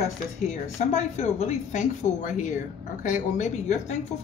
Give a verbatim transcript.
Justice here. Somebody feel really thankful right here, okay? Or maybe you're thankful for